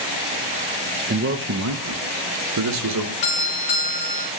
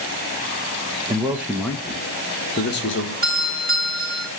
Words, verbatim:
in Welsh, you mind? So this was a